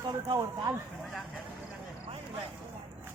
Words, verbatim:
ก็ไม่เท่ากัน